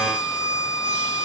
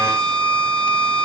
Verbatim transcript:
(no speech)